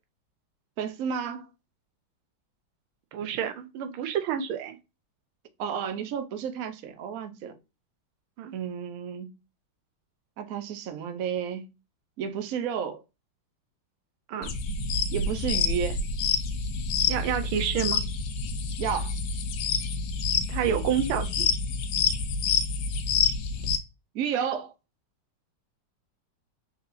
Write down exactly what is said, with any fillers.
粉丝吗？不是，那不是碳水。哦哦，你说不是碳水，我忘记了。嗯，嗯，那它是什么嘞？也不是肉，啊，也不是鱼。要要提示吗？要。它有功效性。鱼油。